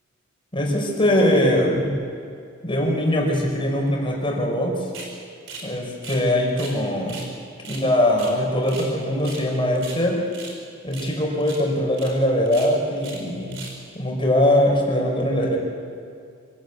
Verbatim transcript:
Es este de un niño que se cría en un planeta de robots. Este, hay como la, el poder del mundo se llama Éter. El chico puede controlar la gravedad y como que va explorando en el aire.